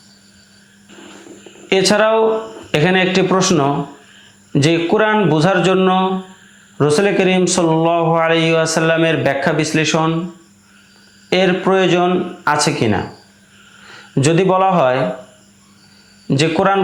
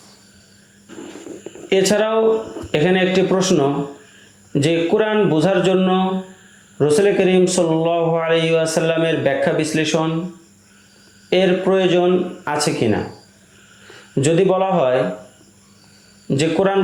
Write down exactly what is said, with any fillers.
এছাড়াও এখানে একটি প্রশ্ন যে কোরআন বোঝার জন্য রাসূল করিম সাল্লাল্লাহু আলাইহি ওয়াসাল্লামের ব্যাখ্যা বিশ্লেষণ এর প্রয়োজন আছে কিনা। যদি বলা হয় যে কোরআন